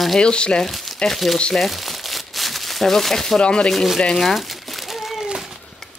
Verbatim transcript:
Heel slecht. Echt heel slecht. Daar wil ik echt verandering in brengen.